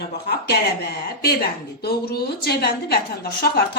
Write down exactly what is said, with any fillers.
Baxaq, qələbə, B bəndi doğru, C bəndi vətəndaş. Uşaqlar